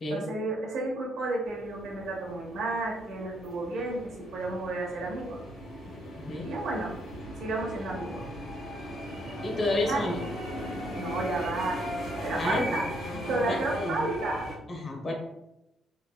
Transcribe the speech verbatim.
Sí. Entonces, él se disculpó de que él dijo que él me trató muy mal, que no estuvo bien, que si podíamos volver a ser amigos. Sí. Y ya bueno, sigamos siendo amigos. ¿Y todavía son amigos? No, ya va. Todavía falta. Todavía falta. Ajá, bueno.